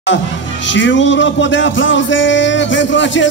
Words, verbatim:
Și un ropă de aplauze pentru acest